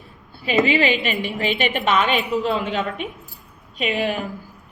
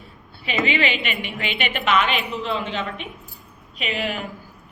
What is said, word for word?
heavy weight అండి, wait అయితే బాగా ఎక్కువగా ఉంది కాబట్టి